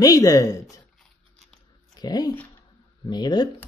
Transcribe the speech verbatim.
Made it! Okay, made it.